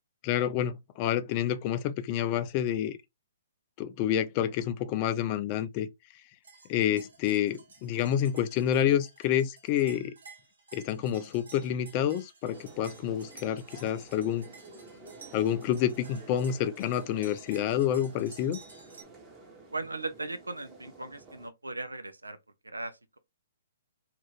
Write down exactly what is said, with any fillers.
Claro, bueno, ahora teniendo como esta pequeña base de tu tu vida actual, que es un poco más demandante, este, digamos, en cuestión de horarios, ¿crees que están como superlimitados para que puedas como buscar quizás algún algún club de ping pong cercano a tu universidad o algo parecido? Bueno, el detalle con el ping pong es que no podría regresar porque era así co